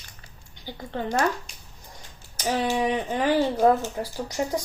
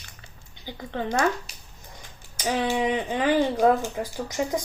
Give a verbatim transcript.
Tak wygląda. No i go po prostu przetestuję.